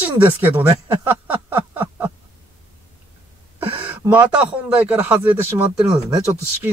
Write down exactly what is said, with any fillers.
しいんですけどね。また本題から外れてしまってるのでね、ちょっと仕切り